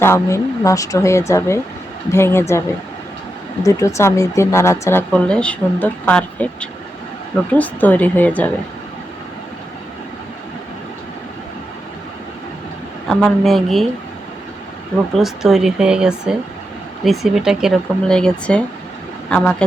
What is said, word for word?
Chowmein নষ্ট হয়ে যাবে, ভেঙে যাবে। দুটো চামচ দিয়ে নাড়াচাড়া করলে সুন্দর পারফেক্ট নুডলস তৈরি হয়ে যাবে। আমার ম্যাগি নুডলস তৈরি হয়ে গেছে। রেসিপিটা কীরকম লেগেছে আমাকে